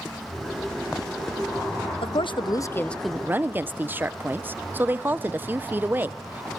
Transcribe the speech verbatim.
Of course, the Blueskins couldn't run against these sharp points, so they halted a few feet away.